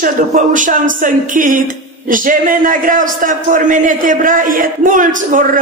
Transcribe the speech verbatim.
După ușa am să închid, gemena grea sta formenete braie, mulți vor